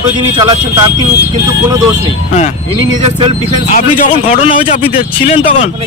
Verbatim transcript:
যিনি চালাচ্ছেন তার কিন্তু কোনো দোষ নেই, ইনি নিজের সেলফ ডিফেন্স। আপনি যখন ঘটনা হয়েছে আপনি ছিলেন তখন?